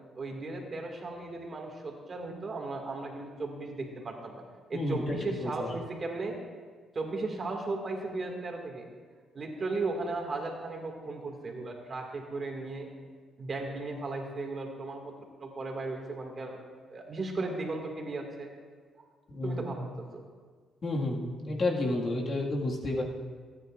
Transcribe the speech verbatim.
ওই দুই হাজার তেরো সাল নিয়ে যদি মানুষ সোচ্চার হইতো আমরা আমরা কিন্তু চব্বিশ দেখতে পারতাম না। এই চব্বিশের সাহস হয়েছে কেমনে? চব্বিশের সাহস ও পাইছে দুই হাজার তেরো থেকে। লিটারালি ওখানে হাজার খানিক খুন করছে, এগুলা ট্রাকে করে নিয়ে ব্যাংকিং এ ফালাইছে, এগুলোর প্রমাণপত্র পরে বাইরে হয়েছে। বিশেষ করে দিগন্ত টিভি আছে, তুমি তো ভাবছো। হুম হুম এটা কি বলতো, এটা তো বুঝতেই পারি।